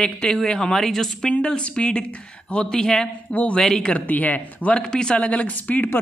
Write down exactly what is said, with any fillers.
देखते हुए हमारी जो स्पिंडल स्पीड होती है वो वेरी करती है। वर्क पीस अलग अलग स्पीड पर